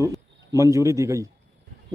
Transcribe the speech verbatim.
मंजूरी दी गई।